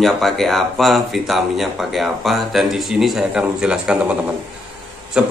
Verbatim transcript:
pakai apa, vitaminnya pakai apa, dan di sini saya akan menjelaskan teman-teman.